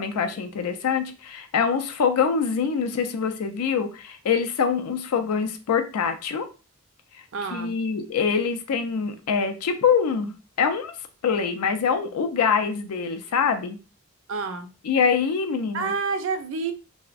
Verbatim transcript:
que eu achei interessante é uns fogãozinhos, não sei se você viu, eles são uns fogões portátil, Ah, que eles têm, é tipo um, é um display, mas é um, o gás dele, sabe? ah. E aí, menina, Ah, já vi.